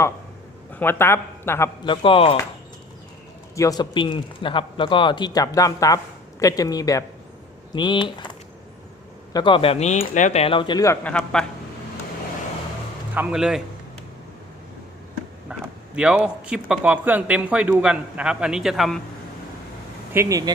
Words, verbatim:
หัวตับนะครับแล้วก็เกียวสปริงนะครับแล้วก็ที่จับด้ามตับก็จะมีแบบนี้แล้วก็แบบนี้แล้วแต่เราจะเลือกนะครับไปทำกันเลยนะครับเดี๋ยวคลิปประกอบเครื่องเต็มค่อยดูกันนะครับอันนี้จะทำเทคนิค